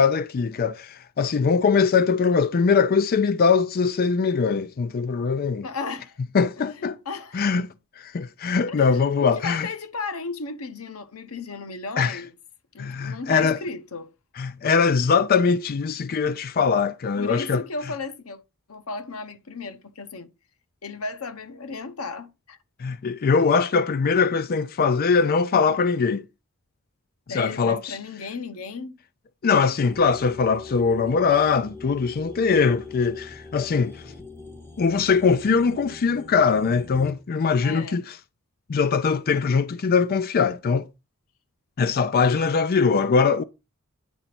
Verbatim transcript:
aqui, cara. Assim, vamos começar então pelo negócio. Primeira coisa, você me dá os dezesseis milhões, não tem problema nenhum. Não, vamos lá. Eu de parente me pedindo, me pedindo milhões, não tá era, escrito. Era exatamente isso que eu ia te falar, cara. Por eu isso acho que, que eu falei assim, eu vou falar com meu amigo primeiro, porque assim, ele vai saber me orientar. Eu acho que a primeira coisa que você tem que fazer é não falar para ninguém. Você é, vai falar para ninguém, ninguém. Não, assim, claro, você vai falar pro seu namorado, tudo, isso não tem erro, porque, assim, ou você confia ou não confia no cara, né? Então, eu imagino é. que já tá tanto tempo junto que deve confiar. Então, essa página já virou. Agora,